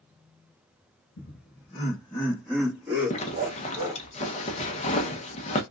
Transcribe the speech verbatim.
(no speech)